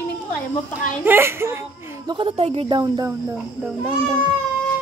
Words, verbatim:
Ayaw mo pakain. Look at the tiger. Down, down, down, down, down, down.